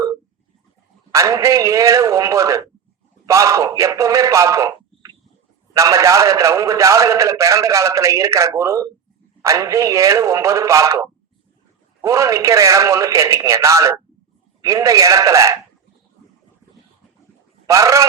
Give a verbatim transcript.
அஞ்சு ஏழு ஒன்பது பார்க்கும், எப்பவுமே பார்க்கும். நம்ம ஜாதகத்துல உங்க ஜாதகத்துல பிறந்த காலத்துல இருக்கிற குரு அஞ்சு ஏழு ஒன்பது பார்க்கும். குரு நிக்கிற இடம் ஒண்ணு சேர்த்திக்கங்க நாலு. இந்த இடத்துல வர்றவங்க